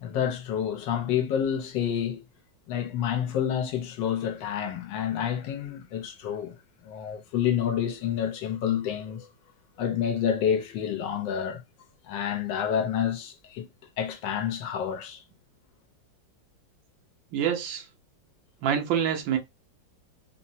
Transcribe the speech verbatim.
That's true. Some people say like mindfulness it slows the time, and I think it's true. Uh, fully noticing that simple things, it makes the day feel longer, and awareness it expands hours. Yes, mindfulness